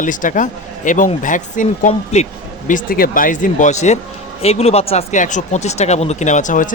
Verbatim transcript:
চল্লিশ টাকা এবং ভ্যাকসিন কমপ্লিট বিশ থেকে বাইশ দিন বয়সের এগুলো বাচ্চা আজকে একশো পঁচিশ টাকা বন্ধু কিনা বেচা হয়েছে।